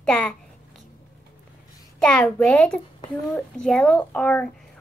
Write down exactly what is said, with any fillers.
that that red, blue, yellow are